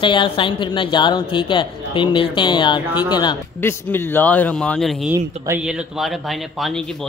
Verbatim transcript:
यार साइम फिर मैं जा रहा हूँ, ठीक है, फिर मिलते हैं यार, ठीक है ना। बिस्मिल्लाहिर्रहमानिर्रहीम। तो भाई ये लो तुम्हारे भाई ने पानी की